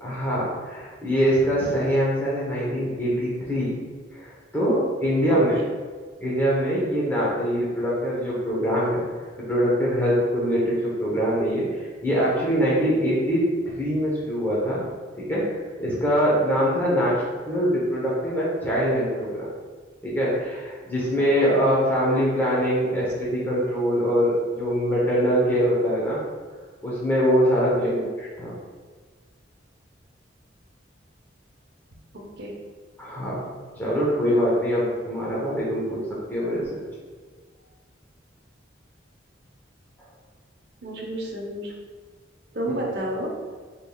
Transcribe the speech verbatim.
हाँ, ये इसका सही आंसर है नाइनटीन एटी थ्री। तो इंडिया में इंडिया में ये ना ये रिप्रोडक्टिव जो प्रोग्राम है, रिप्रोडक्टिव हेल्थ को रिलेटेड जो प्रोग्राम है, ये ये एक्चुअली नाइनटीन एटी थ्री में शुरू हुआ था। ठीक है, इसका नाम था national reproductive and child health programme. ठीक है, जिसमें फैमिली प्लानिंग, एसटीडी कंट्रोल और जो मेटरनल केयर होता है ना, उसमें वो सारा कुछ included था। ओके। हाँ, चलो कोई बात नहीं, अब तुम्हारा बारी, तुम पूछ सकती हो मेरे से कुछ। जरूर जरूर। तुम बताओ